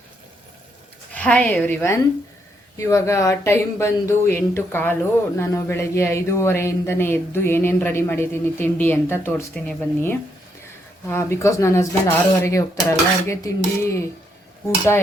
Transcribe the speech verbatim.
Hi everyone. ಇವಾಗ time ಬಂದು ಎಂಟು ಕಾಲು. ನಾನು ಬೆಳಗ್ಗೆ ಐದೂವರೆಯಿಂದನೇ ಎದ್ದು ಏನೇನು ರೆಡಿ ಮಾಡಿದ್ದೀನಿ ತಿಂಡಿ ಅಂತ ತೋರಿಸ್ತೀನಿ ಬನ್ನಿ. ಬಿಕಾಸ್ ನನ್ನ ಹಸ್ಬೆಂಡ್ ಆರೂವರೆಗೆ ಹೋಗ್ತಾರಲ್ಲ, ಅವ್ರಿಗೆ ತಿಂಡಿ ಊಟ